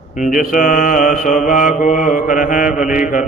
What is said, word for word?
ਜਿਸ ਸੋਭਾ ਕੋ ਕਰਹਿ ਭਲੀ ਕਰ